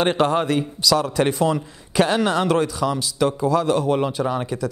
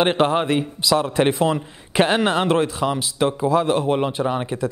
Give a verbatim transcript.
الطريقة هذه صار التليفون كأنه اندرويد خامس ستوك، وهذا هو اللونشر اللي انا كنت